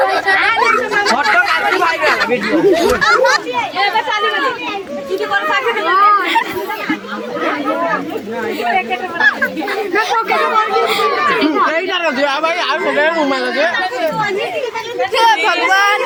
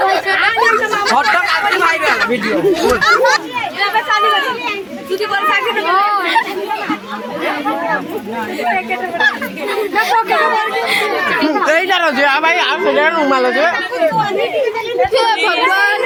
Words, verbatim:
भगवान